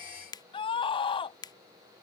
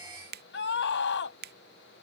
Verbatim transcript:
(no speech)